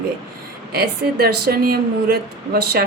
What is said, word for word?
ऐसे दर्शनीय मुहूर्त व